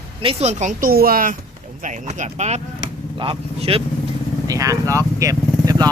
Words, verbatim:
ในส่วนของตัวเดี๋ยวผมใส่ตรงนี้ก่อนปั๊บล็อกชึบนี่ฮะล็อกเก็บเรียบร้อย